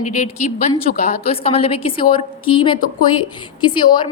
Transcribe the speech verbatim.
candidate की बन चुका, तो इसका मतलब है किसी और की में तो कोई किसी और